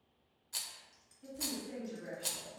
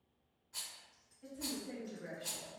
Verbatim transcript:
It's in the same direction.